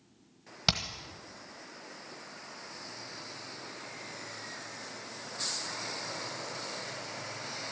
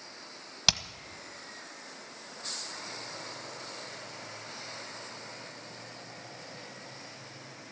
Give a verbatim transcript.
(no speech)